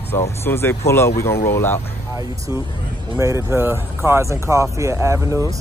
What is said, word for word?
So as soon as they pull up, we're gonna roll out. All right, YouTube, we made it to Cars and Coffee at Avenues.